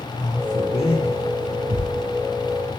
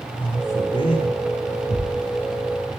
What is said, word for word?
For me,